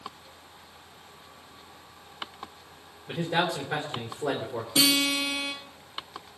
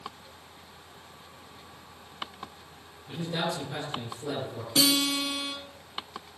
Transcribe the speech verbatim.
But his doubts and questionings fled before Christ.